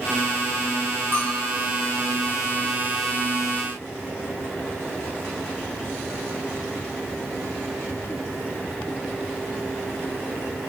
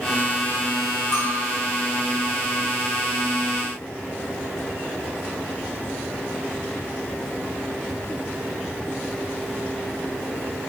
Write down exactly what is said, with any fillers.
(no speech)